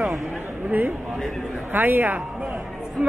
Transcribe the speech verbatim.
우리 가희야.